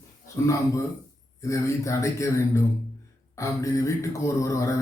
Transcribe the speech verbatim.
சுண்ணாம்பு இதை வைத்து அடைக்க வேண்டும். அப்படின்னு வீட்டுக்கு ஒருவர் வர